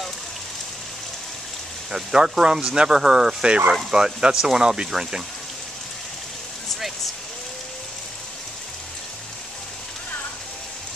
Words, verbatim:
Now, dark rum's never her favorite, but that's the one I'll be drinking. That's right.